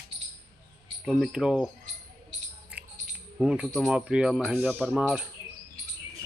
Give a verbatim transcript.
તો મિત્રો, હું છું તમારો પ્રિય મહેન્દ્ર પરમાર.